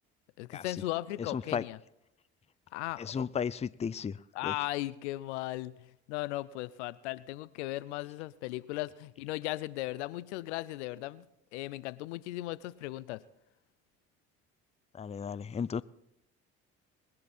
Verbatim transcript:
Es que está en Casi. Sudáfrica Es o un, fa- Kenia. Ah, es un o- país ficticio, de hecho. ay, qué mal. No, no, pues fatal. Tengo que ver más de esas películas. Y no, Yacen, de verdad, muchas gracias. De verdad, eh, me encantó muchísimo estas preguntas. Dale, dale. Entonces,